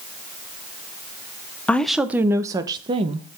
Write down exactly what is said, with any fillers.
I shall do no such thing.